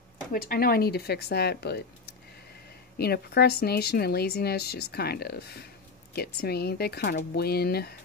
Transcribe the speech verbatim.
which I know I need to fix that, but, you know, procrastination and laziness just kind of get to me. They kind of win